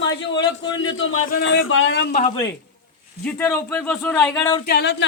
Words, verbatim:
माझी ओळख करून देतो. माझं नाव आहे बाळाराम भाबळे. जिथे रोपेत बसून रायगडावरती आलात ना